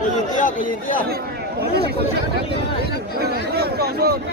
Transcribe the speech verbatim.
Cô nhìn kia, cô nhìn kia.